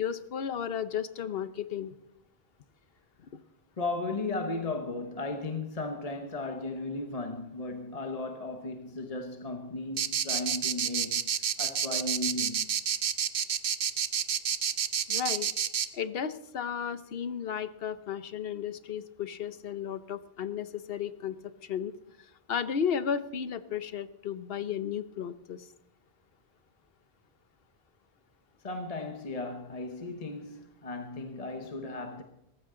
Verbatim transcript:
useful or uh, just a marketing? Probably a bit of both. I think some trends are genuinely fun, but a lot of it's just companies trying to make us buy new things. Right. It does uh, seem like a fashion industry pushes a lot of unnecessary consumptions. Uh, do you ever feel a pressure to buy a new clothes? Sometimes, yeah, I see things and think I should have them.